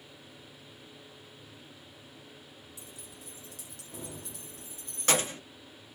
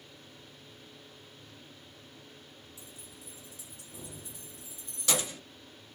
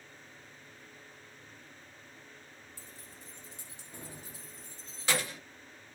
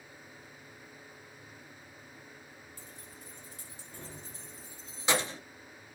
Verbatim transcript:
(no speech)